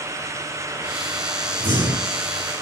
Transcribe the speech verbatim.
(no speech)